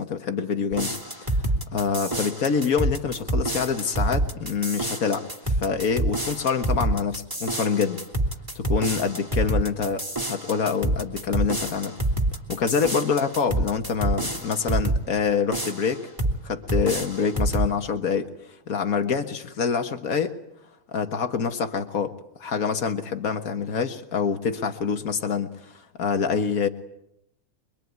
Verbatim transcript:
انت بتحب الفيديو جيم. آه فبالتالي اليوم اللي انت مش هتخلص فيه عدد الساعات مش هتلعب. فايه وتكون صارم طبعا مع نفسك، تكون صارم جدا، تكون قد الكلمه اللي انت هتقولها او قد الكلام اللي انت هتعمله. وكذلك برضو العقاب، لو انت ما مثلا آه رحت بريك، خدت بريك مثلا عشر دقايق، ما رجعتش في خلال العشر دقايق، آه تعاقب نفسك عقاب، حاجه مثلا بتحبها ما تعملهاش، او تدفع فلوس مثلا آه لاي